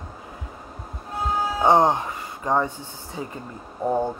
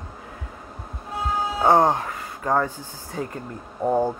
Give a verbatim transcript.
Oh, guys, this is taking me all